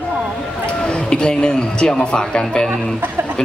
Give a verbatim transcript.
อีกเพลงหนึ่งที่เอามาฝากกันเป็น